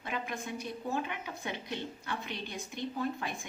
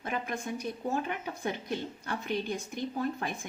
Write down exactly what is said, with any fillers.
represents a quadrant of circle of radius three point five centimeters.